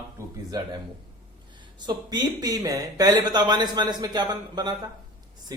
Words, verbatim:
To P Z M O. So PP में पहले बताओ माइनस माइनस में क्या बन, बना था